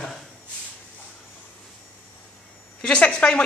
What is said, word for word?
You just explain what